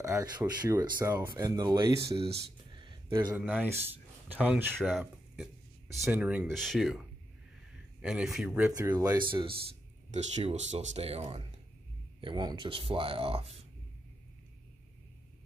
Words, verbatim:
actual shoe itself. And the laces, there's a nice tongue strap centering the shoe. And if you rip through the laces, the shoe will still stay on. It won't just fly off.